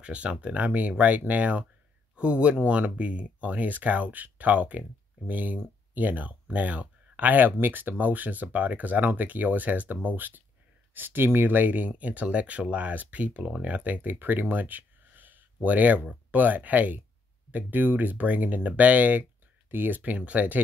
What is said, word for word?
or something. I mean, right now, who wouldn't want to be on his couch talking? I mean, you know, now I have mixed emotions about it because I don't think he always has the most stimulating, intellectualized people on there. I think they pretty much whatever. But hey, the dude is bringing in the bag. The E S P N Play